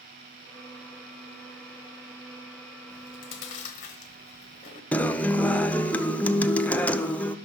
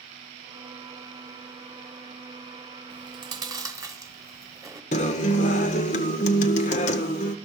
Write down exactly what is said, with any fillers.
(no speech)